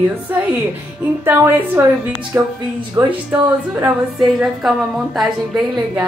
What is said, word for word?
Isso aí. Então esse foi o vídeo que eu fiz gostoso pra vocês. Vai ficar uma montagem bem legal.